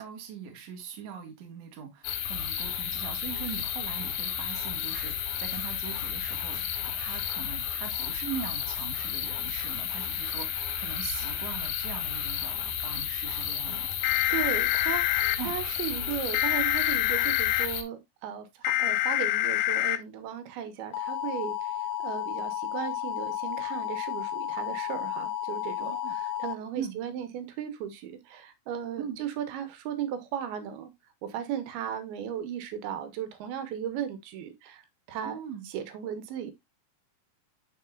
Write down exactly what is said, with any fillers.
消息也是需要一定那种可能沟通技巧，所以说你后来你会发现，就是在跟他接触的时候，他可能他不是那样强势的人，是吗？他只是说可能习惯了这样的一种表达方式，是这样的。对他，他是一个，当然他是一个，就是说，呃发呃发给一个说，哎，你都帮他看一下，他会呃比较习惯性的先看这是不是属于他的事儿哈，就是这种，他可能会习嗯惯性先推出去。呃，嗯就说他说那个话呢，我发现他没有意识到，就是同样是一个问句，他嗯写成文字以